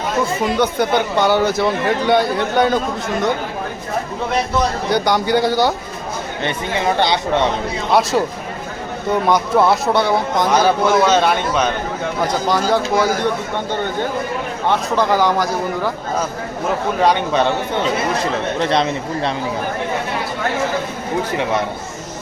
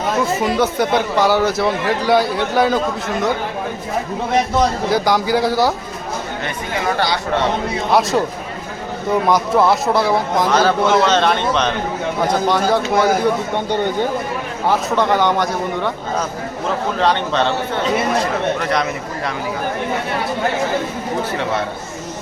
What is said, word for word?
খুব সুন্দর শেপের পালা রয়েছে এবং হেডলাইন হেডলাইনও খুবই সুন্দর। যে দাম কি রেখেছে দাদা? সিঙ্গেল নটা আটশো টাকা। আটশো তো মাত্র আটশো টাকা এবং পাঞ্জার কোয়ালিটি রানিং পায়ার। আচ্ছা পাঞ্জার কোয়ালিটিও দুর্দান্ত রয়েছে, আটশো টাকা দাম আছে বন্ধুরা। পুরো ফুল রানিং পায়রা বুঝতে পারছো, পুরো জামিনি ফুল জামিনি ফুল ছিল পায়রা।